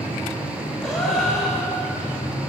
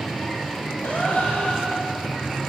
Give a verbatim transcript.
(no speech)